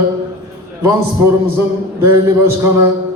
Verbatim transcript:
Van Spor'umuzun değerli başkanı